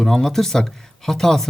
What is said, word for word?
anlatırsak hatasını